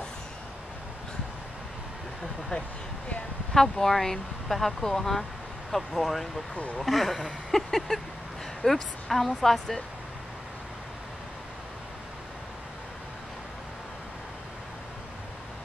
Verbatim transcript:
Yeah. How boring, but how cool, huh? How boring, but cool. Oops, I almost lost it.